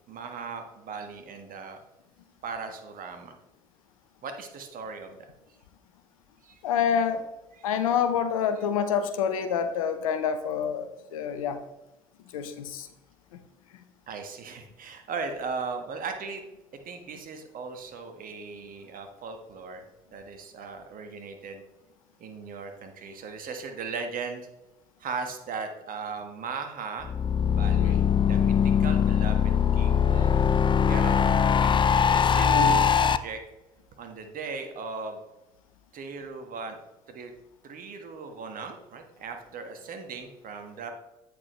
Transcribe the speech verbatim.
Mahabali and uh, Parasurama. What is the story of that? I I know about uh, too much of story that uh, kind of uh, uh, yeah situations. I see. All right. Uh, well, actually, I think this is also a uh, folklore that is uh, originated in your country. So this is the legend has that uh, Maha Bali, the mythical beloved king of Kerala, visited object on the day of Triruva, Tri, Triruvonam, right after ascending from the